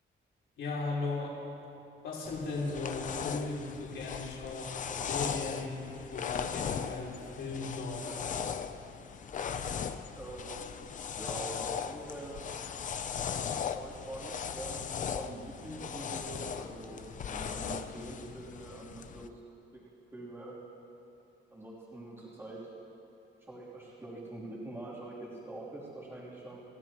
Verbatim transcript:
Ja, hallo. Was sind denn so Filme, die du gerne schaust oder Serien oder generell Filmgenres? Ähm, ja, Filme schaue ich häufig gerne von YouTube-Videos, also Animationsfilme, Animationsfilme. Ansonsten zurzeit schaue ich, glaube ich, zum dritten Mal schaue ich jetzt The Office wahrscheinlich schon.